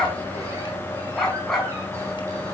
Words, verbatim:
(no speech)